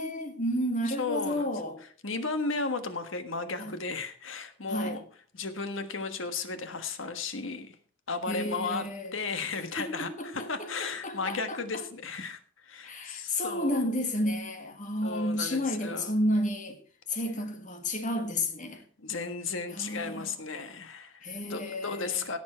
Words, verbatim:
うん、なるほそうなんです。ど。にばんめはまた真逆真逆で、はい。もう自分の気持ちをすべて発散し、暴れ回っへて、みたいな。真逆ですね。そうなんでそう。すね。ああ、でもそうなんで姉妹でもそすよ。んなに性格が違うんですね。全然違いまあすね。ど、どうですあ、か